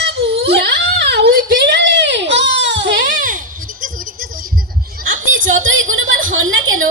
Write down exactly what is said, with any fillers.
না ওই বেড়ালে। হ্যাঁ আপনি যতই গুণবান হন না কেন